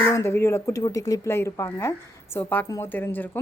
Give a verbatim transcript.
இந்த வீடியோவில் குட்டி குட்டி கிளிப்பில் இருப்பாங்க. ஸோ பார்க்கும்போது தெரிஞ்சிருக்கும்.